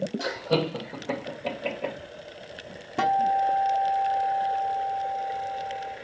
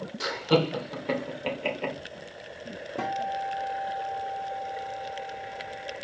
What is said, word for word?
(no speech)